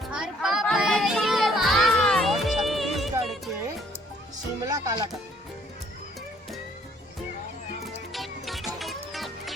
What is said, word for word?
और छत्तीसगढ़ के शिमला काला का